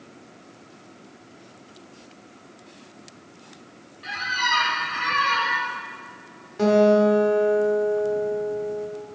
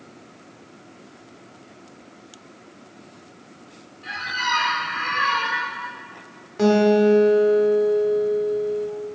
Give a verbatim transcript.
(no speech)